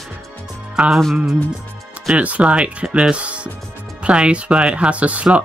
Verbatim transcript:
Um, it's like this place where it has a slot